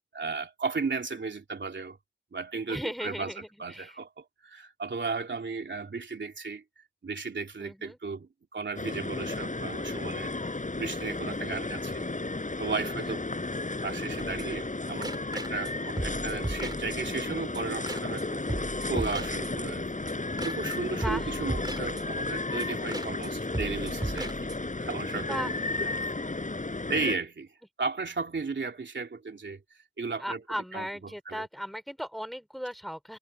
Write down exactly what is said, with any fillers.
আ coffin ড্যান্সের মিউজিকটা বাজাও বা টিঙ্কল টিঙ্কল বাজারটা বাজাও। অথবা হয়তো আমি আ বৃষ্টি দেখছি। বৃষ্টি দেখতে, হু, দেখতে হু। একটু কর্নার ভিজে পড়ে স আ সুমনে বৃষ্টি নিয়ে কোনো একটা গান গাচ্ছি। তো ওয়াইফ হয়তো পাশে এসে দাঁড়িয়ে আমার একটা একটা সে জায়গায় শেষ হলো পরের অপশনে হয়তো ও গাওয়া শুরু করবে। খুব সুন্দর, সুন্দর বাহ! কিছু মুহূর্ত আমাদের তৈরি হয় অলমোস্ট ডেইলি বেসিস এ আরকি। আমার শখের বাহ! মধ্যে। এই আরকি। তো আপনার শখ নিয়ে যদি আপনি শেয়ার করতেন যে এগুলো আ আপনার প্রতি আমার কেমন প্রভাব যেটা ফেলে? আমার কিন্তু অনেকগুলা শখ